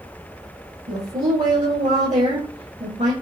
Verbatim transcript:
You'll fool away a little while there. You'll find